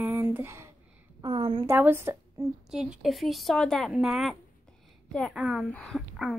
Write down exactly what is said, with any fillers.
And um, that was, did if you saw that mat that um um